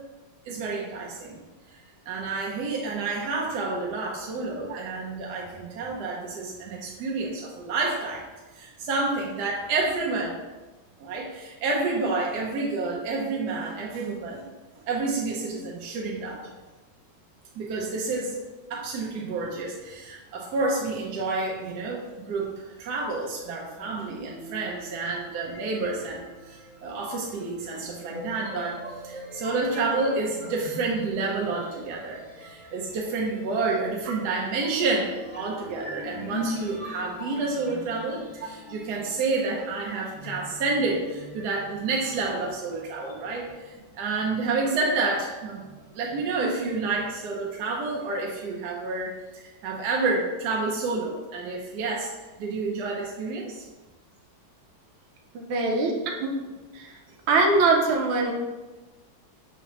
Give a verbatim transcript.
is very enticing. And I, and I have traveled a lot solo, and I can tell that this is an experience of a lifetime. Something that everyone, right, every boy, every girl, every man, every woman, every senior citizen should indulge in. Because this is absolutely gorgeous. Of course, we enjoy, you know, group travels with our family and friends and uh, neighbors and uh, office colleagues and stuff like that. But solo travel is different level altogether. It's different world, a different dimension altogether. And once you have been a solo traveler, you can say that I have transcended to that next level of solo travel, right? And having said that, um, let me know if you like solo travel, or if you have ever, have ever traveled solo. And if yes, did you enjoy the experience? Well, I'm not someone